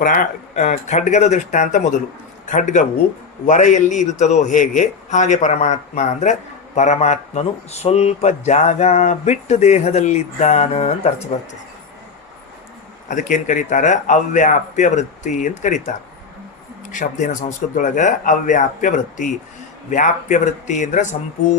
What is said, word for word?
ಪ್ರಾ ಖಡ್ಗದ ದೃಷ್ಟಾಂತ ಮೊದಲು. ಖಡ್ಗವು ವರೆಯಲ್ಲಿ ಇರುತ್ತದೋ ಹೇಗೆ ಹಾಗೆ ಪರಮಾತ್ಮ ಅಂದರೆ ಪರಮಾತ್ಮನು ಸ್ವಲ್ಪ ಜಾಗ ಬಿಟ್ಟು ದೇಹದಲ್ಲಿದ್ದಾನ ಅಂತ ಅರ್ಥ ಬರ್ತದೆ. ಅದಕ್ಕೇನು ಕರೀತಾರೆ? ಅವ್ಯಾಪ್ಯ ವೃತ್ತಿ ಅಂತ ಕರೀತಾರೆ. ಶಬ್ದೇನ ಸಂಸ್ಕೃತದೊಳಗೆ ಅವ್ಯಾಪ್ಯ ವೃತ್ತಿ. ವ್ಯಾಪ್ಯ ವೃತ್ತಿ ಅಂದರೆ ಸಂಪೂರ್ಣ